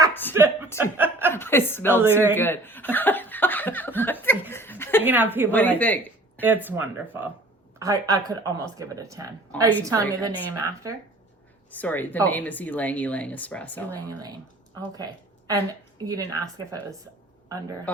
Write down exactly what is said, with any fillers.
I smell too good. You can have people. What do like, you think? It's wonderful. I, I could almost give it a ten. Awesome. Are you telling me the name after? Sorry, the oh. name is Ylang Ylang Espresso. Ylang Ylang. Okay. And you didn't ask if it was under